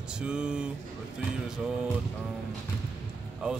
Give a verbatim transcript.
two or three years old, um, I was